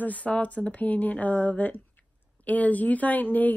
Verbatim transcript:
The thoughts and opinion of it is you think niggas